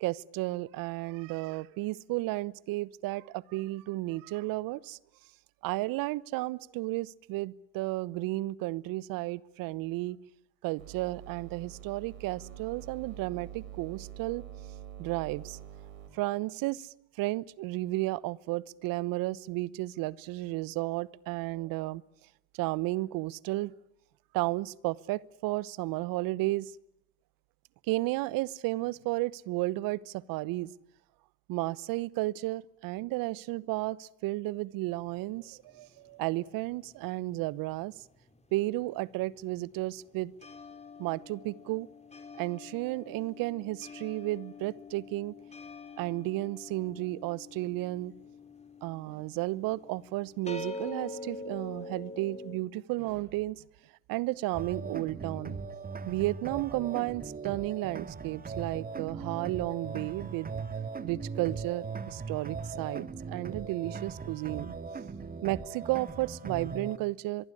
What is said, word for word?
Kestrel, and the peaceful landscapes that appeal to nature lovers. Ireland charms tourists with the green countryside, friendly culture, and the historic castles and the dramatic coastal drives. France's French Riviera offers glamorous beaches, luxury resort, and uh, charming coastal towns perfect for summer holidays. Kenya is famous for its worldwide safaris, Maasai culture, and national parks filled with lions, elephants, and zebras. Peru attracts visitors with Machu Picchu, ancient Incan history with breathtaking Andean scenery. Australian uh, Zalberg offers musical hesti- uh, heritage, beautiful mountains, and a charming old town. Vietnam combines stunning landscapes like uh, Ha Long Bay with rich culture, historic sites, and a delicious cuisine. Mexico offers vibrant culture,